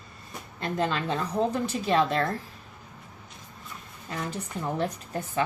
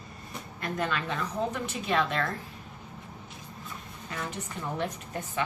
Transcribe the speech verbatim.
And then I'm going to hold them together, and I'm just going to lift this up.